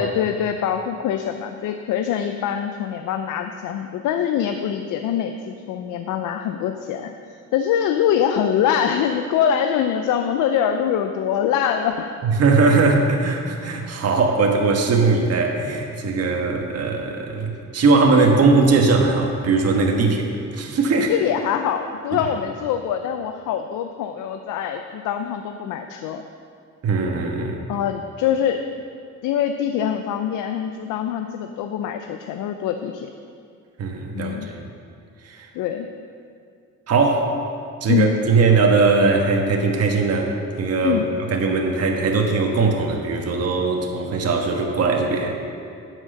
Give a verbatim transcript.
对对对，保护亏损嘛，所以亏损一般从联邦拿的钱很多，但是你也不理解，他每次从联邦拿很多钱，但是路也很烂。你过来的时候，你知道蒙特利尔路有多烂吗？好，我我拭目以待。这个呃，希望他们的公路建设很好，比如说那个地铁。地铁还好，虽然我没坐过，但我好多朋友在当趟都不买车。嗯，呃，就是因为地铁很方便，他们住当趟基本都不买车，全都是坐地铁。嗯，了解。对。好，这个今天聊得还还挺开心的，那个我感觉我们还还都挺有共同的，比如说都从很小的时候就过来这边。